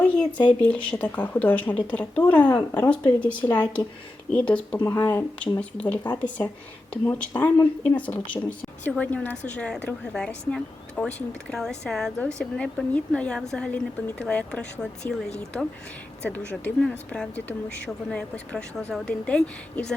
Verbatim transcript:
Це більше така художня література, розповіді всілякі і допомагає чимось відволікатися. Тому читаємо і насолоджуємося. Сьогодні у нас уже друге вересня. Осінь підкралася зовсім непомітно. Я взагалі не помітила, як пройшло ціле літо. Це дуже дивно насправді, тому що воно якось пройшло за один день. І взагалі